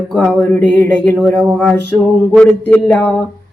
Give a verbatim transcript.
അവരുടെ ഇടയിൽ ഒരു അവകാശവും കൊടുത്തില്ല.